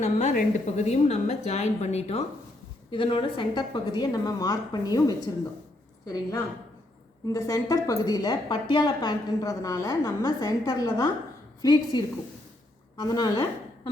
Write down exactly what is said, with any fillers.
நம்ம ரெண்டு பகுதியும் நம்ம ஜாயின் பண்ணிட்டோம். இதனோட சென்டர் பகுதியை நம்ம மார்க் பண்ணியும் வச்சுருந்தோம். சரிங்களா? இந்த சென்டர் பகுதியில் பட்டியாலா பேண்ட்டுன்றதுனால நம்ம சென்டரில் தான் ஃப்ளீட்ஸ் இருக்கும். அதனால்